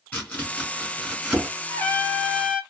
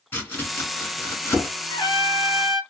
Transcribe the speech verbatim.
(no speech)